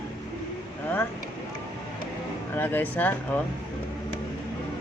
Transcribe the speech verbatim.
Ha? Ano guys ha? Oh.